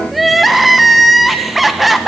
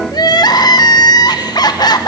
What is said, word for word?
(no speech)